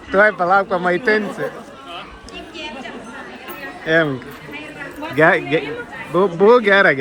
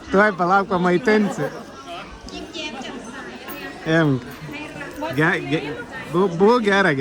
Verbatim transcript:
Давай палавка майтинці. Em, gel, gel, bu, bu gel.